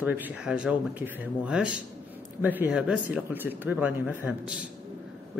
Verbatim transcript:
الطبيب شي حاجه وما كيفهموهاش ما فيها باس الا قلتي للطبيب راني ما فهمتش.